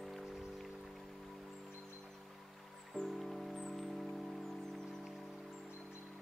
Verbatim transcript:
(no speech)